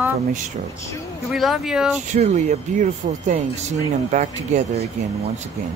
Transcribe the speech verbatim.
from Eastridge. We love you. It's truly a beautiful thing seeing them back together again, once again.